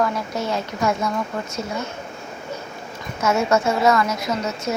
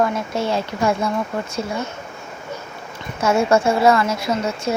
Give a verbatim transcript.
অনেকটাই আর কি ফাজলামো করছিল। তাদের কথাগুলো অনেক সুন্দর ছিল।